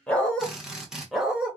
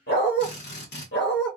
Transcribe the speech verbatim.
(no speech)